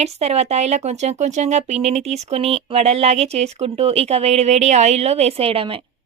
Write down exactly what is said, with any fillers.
Minutes తర్వాత ఇలా కొంచెం కొంచెంగా పిండిని తీసుకుని వడల్లాగే చేసుకుంటూ ఇక వేడి వేడి ఆయిల్లో వేసేయడమే.